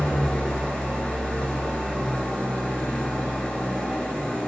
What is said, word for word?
(no speech)